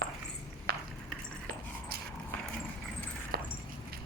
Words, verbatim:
(no speech)